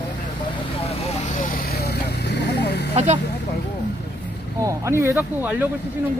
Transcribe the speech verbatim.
가자. 어, 아니 왜 자꾸 알력을 쓰시는 거